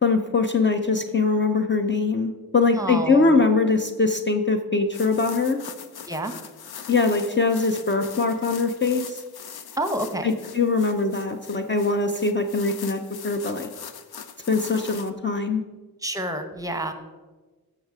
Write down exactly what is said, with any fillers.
But unfortunately, I just can't remember her name. But, like, I do Oh. remember this distinctive feature about her. Yeah. Yeah, like, she has this birthmark on her face. Oh, I okay. do remember that, so, like, I wanna see if I can reconnect with her, but, like, it's been such a long time. Sure, yeah.